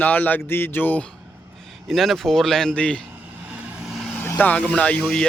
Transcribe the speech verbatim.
ਨਾਲ ਲੱਗਦੀ ਜੋ ਇਹਨਾਂ ਨੇ फोर लेन ਦੀ ਢਾਂਗ ਬਣਾਈ ਹੋਈ है।